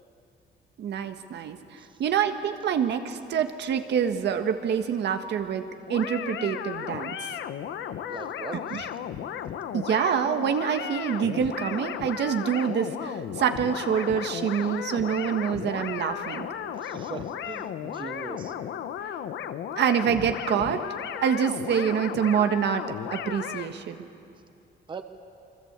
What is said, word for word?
Nice, nice. You know, I think my next uh, trick is uh, replacing laughter with interpretative dance. Like what? Yeah, when I feel giggle coming, I just do this subtle shoulder shimmy so no one knows that I'm laughing. Genius. And if I get caught, I'll just say, you know, it's a modern art appreciation. I